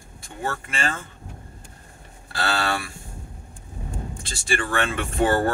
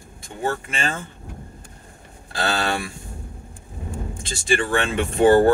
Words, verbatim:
to work now. Um, just did a run before work.